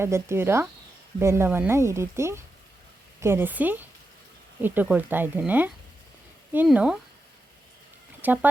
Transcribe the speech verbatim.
ಅಗತ್ಯ ಇರೋ ಬೆಲ್ಲವನ್ನು ಈ ರೀತಿ ಕೆರೆಸಿ ಇಟ್ಟುಕೊಳ್ತಾ ಇದ್ದೇನೆ. ಇನ್ನು ಚಪಾತಿ